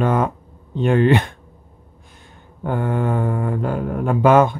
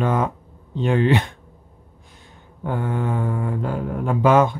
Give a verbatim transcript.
Là, il y a eu euh, la, la, la barre